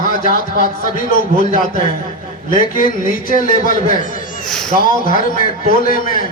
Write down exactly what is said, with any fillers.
हाँ जात पात सभी लोग भूल जाते हैं, लेकिन नीचे लेवल पे गांव घर में टोले में